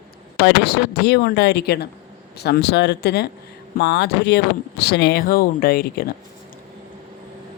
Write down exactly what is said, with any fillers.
പരിശുദ്ധിയും ഉണ്ടായിരിക്കണം. സംസാരത്തിന് മാധുര്യവും സ്നേഹവും ഉണ്ടായിരിക്കണം.